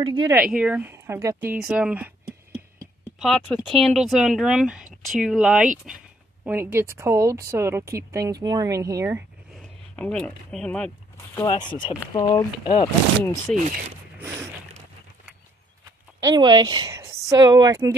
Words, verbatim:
Pretty good out here. I've got these um, pots with candles under them to light when it gets cold, so it'll keep things warm in here. I'm gonna, man, my glasses have fogged up. I can't even see. Anyway, so I can get